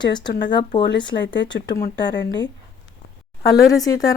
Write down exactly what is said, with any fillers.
చేస్తుండగా పోలీసులు అయితే చుట్టుముట్టారండి. అల్లూరి సీతారామరాజు